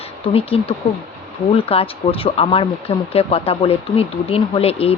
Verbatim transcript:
তুমি কিন্তু খুব ভুল কাজ করছো আমার মুখে মুখে কথা বলে। তুমি দুদিন হলে এই